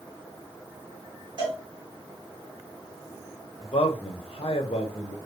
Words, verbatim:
above them, high above them,